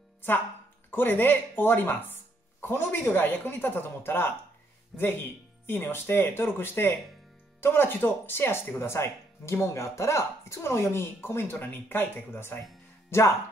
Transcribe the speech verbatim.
さあ、これで終わります。このビデオが役に立ったと思ったら、ぜひいいねをして登録して友達とシェアしてください。疑問があったらいつものようにコメント欄に書いてください。じゃあ